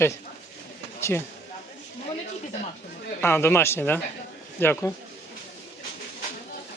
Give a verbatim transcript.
Чи? Вони тільки домашні. А, домашні, так? Да? Дякую.